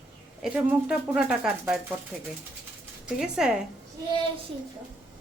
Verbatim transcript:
এটা মুখটা পুরাটা কাটবা এরপর থেকে, ঠিক আছে?